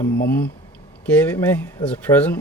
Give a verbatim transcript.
Mum gave it me as a present.